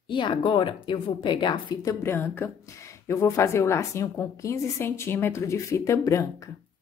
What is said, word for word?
E agora, eu vou pegar a fita branca, eu vou fazer o lacinho com quinze centímetros de fita branca,